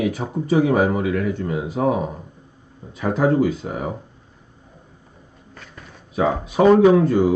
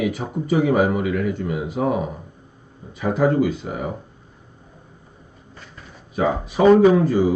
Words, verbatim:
적극적인 말머리를 해주면서 잘 타주고 있어요. 자, 서울 경주